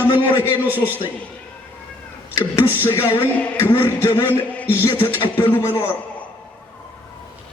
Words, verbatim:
መኖር ይሄ ነው። ሶስተኛ ቅዱስ ሥጋውን ክቡር ደሙን እየተቀበሉ መኖር።